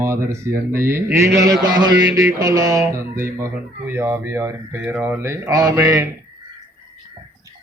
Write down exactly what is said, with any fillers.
மாதரசி அன்னையே எங்களுக்காக வேண்டிக் கொள்ளும். தந்தை மகன் தூய ஆவியாரின் பெயராலே ஆமென்.